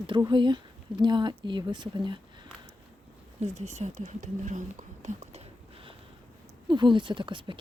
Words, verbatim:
другого дня і виселення з десятої години ранку. Так от. Ну, вулиця така спокійна.